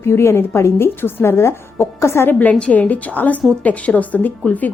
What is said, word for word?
Puree అనేది పడింది. చూస్తున్నారు కదా, ఒక్కసారి బ్లెండ్ చేయండి, చాలా స్మూత్ టెక్స్చర్ వస్తుంది. కుల్ఫీ